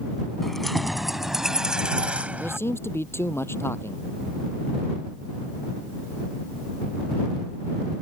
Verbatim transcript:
There seems to be too much talking.